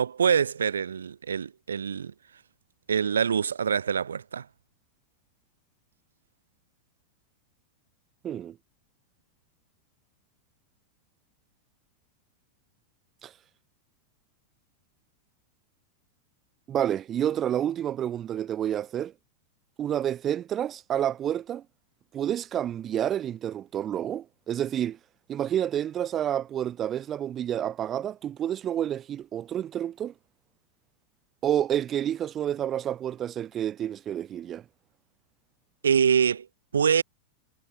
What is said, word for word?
no puedes ver el, el- el- el- la luz a través de la puerta. Hmm. Vale, y otra, la última pregunta que te voy a hacer. Una vez entras a la puerta, ¿puedes cambiar el interruptor luego? Es decir, imagínate, entras a la puerta, ves la bombilla apagada, ¿tú puedes luego elegir otro interruptor? ¿O el que elijas una vez abras la puerta es el que tienes que elegir ya?